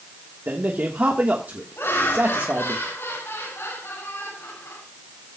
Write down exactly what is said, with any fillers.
Then they came hopping up to it, satisfied with